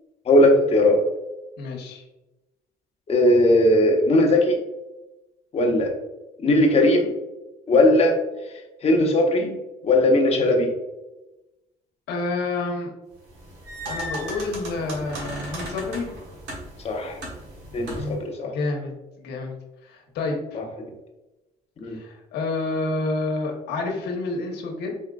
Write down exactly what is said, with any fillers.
هقول لك اختيارات. ماشي. آه، منى زكي، ولا نيلي كريم، ولا هند صبري، ولا منى شلبي؟ أم... انا بقول آه، هند صبري. صح، هند صبري صح. جامد جامد. طيب. صح دي. مم. أه... عارف فيلم الإنس والجن؟